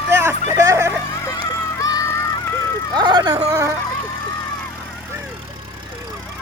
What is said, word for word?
আস্তে আস্তে না